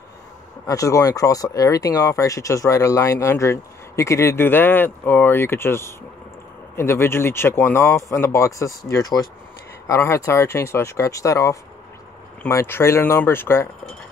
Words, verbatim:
I'm just going to cross everything off. I should just write a line under it. You could either do that, or you could just individually check one off in the boxes, your choice. I don't have tire chain, so I scratched that off. My trailer number, scratch